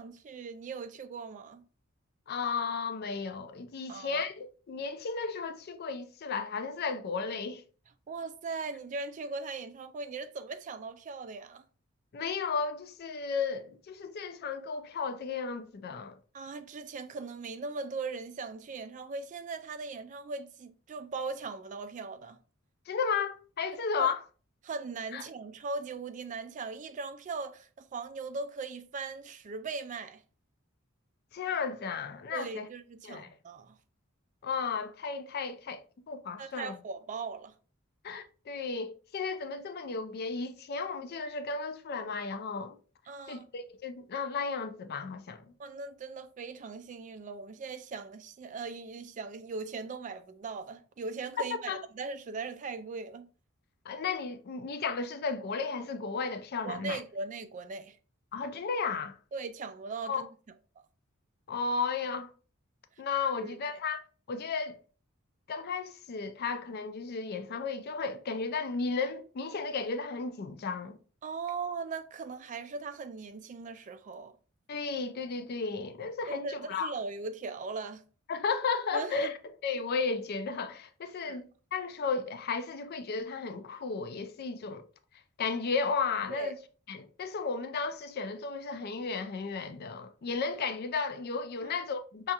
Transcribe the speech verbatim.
去，你有去过吗？啊，没有，以前啊，年轻的时候去过一次吧，好像是在国内。哇塞，你居然去过他演唱会，你是怎么抢到票的呀？没有，就是就是正常购票这个样子的。啊，之前可能没那么多人想去演唱会，现在他的演唱会几就包抢不到票的，真的吗？还有这种啊？很难抢，超级无敌难抢，一张票黄牛都可以翻十倍卖，这样子啊？那对，谁就是抢不来？到，啊，太太太不划他算了。太火爆了。对，现在怎么这么牛逼？以前我们就是刚刚出来嘛，然后就觉啊，得就那那样子吧，好像。哇，那真的非常幸运了。我们现在想现呃想有钱都买不到的，有钱可以买的，但是实在是太贵了。啊，那你你你讲的是在国内还是国外的票国内，来买？国内，国内，啊，真的呀？对，抢不到，真的哦，抢不到。哦呀，那我觉得他，对，我觉得刚开始他可能就是演唱会就会感觉到你能明显的感觉到很紧张。哦，那可能还是他很年轻的时候，对对对对，那是现在都很久了。是老油条了。对，我也觉得，但是那个时候还是就会觉得他很酷，也是一种感觉哇。那个对，选，但是我们当时选的座位是很远很远的，也能感觉到有有那种。